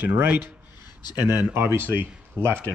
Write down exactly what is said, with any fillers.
and right, and then obviously left and